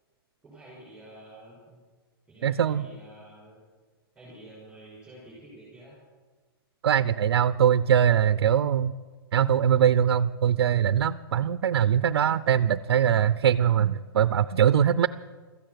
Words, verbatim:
Ê, Xuân, có ai kỳ thị đâu, tôi chơi là kiểu auto em vê pê luôn không, tôi chơi đỉnh lắm, bắn phát nào dính phát đó, tem địch phải gọi là khen luôn mà, gọi bảo chửi tôi hết mắt.